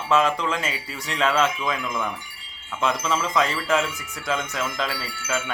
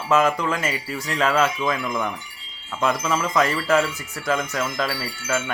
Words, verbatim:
ഭാഗത്തുള്ള നെഗറ്റീവ്സിനെ ഇല്ലാതാക്കുക എന്നുള്ളതാണ്. അപ്പോൾ അതിപ്പോൾ നമ്മൾ ഫൈവ് ഇട്ടാലും സിക്സ് ഇട്ടാലും സെവൻ ഇട്ടാലും എയ്റ്റ് ഇട്ടാലും